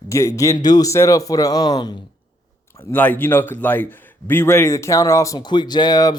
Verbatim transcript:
get getting dudes set up for the um like you know like be ready to counter off some quick jabs